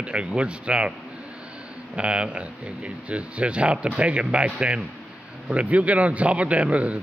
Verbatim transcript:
A good start. Uh, it's, it's hard to peg him back then. But if you get on top of them,